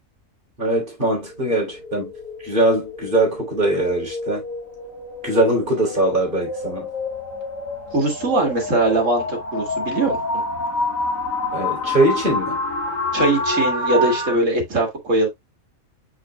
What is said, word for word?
Evet, mantıklı gerçekten. Güzel güzel koku da yayar işte. Güzel uyku da sağlar belki sana. Kurusu var mesela, lavanta kurusu, biliyor musun? Ee, çay için mi? Çay için ya da işte böyle etrafa koyalım.